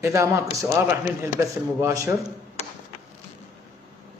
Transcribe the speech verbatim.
إذا ماكو سؤال راح ننهي البث المباشر.